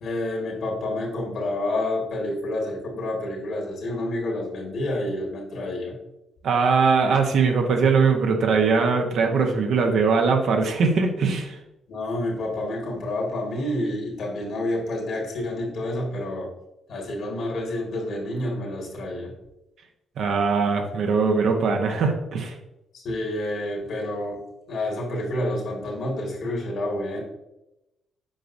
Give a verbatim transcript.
Eh, mi papá me compraba películas, él compraba películas así, un amigo las vendía y él me traía. Ah, ah, sí, mi papá hacía lo mismo, pero traía, traía puras películas de bala, parce. No, mi papá me compraba para mí y, y también había pues de acción y todo eso, pero así los más recientes de niños me los traía. Ah, mero, mero pana. Sí, eh, pero ah, esa película de los fantasmas de Scrooge era buena.